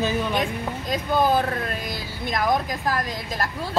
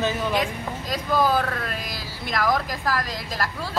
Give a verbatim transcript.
Es, es por el mirador que está de, de la Cruz.